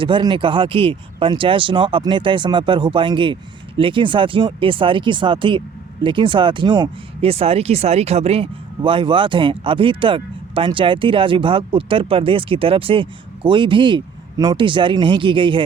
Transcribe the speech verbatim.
भर ने कहा कि पंचायत चुनाव अपने तय समय पर हो पाएंगे। लेकिन साथियों ये सारी की साथी लेकिन साथियों ये सारी की सारी खबरें वाहियात हैं। अभी तक पंचायती राज विभाग उत्तर प्रदेश की तरफ से कोई भी नोटिस जारी नहीं की गई है।